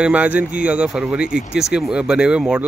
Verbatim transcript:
imagine कि अगर फरवरी इक्कीस के बने हुए मॉडल